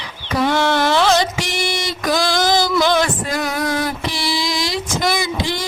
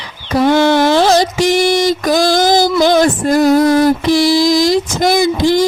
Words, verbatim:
कार्तिक मास की छठी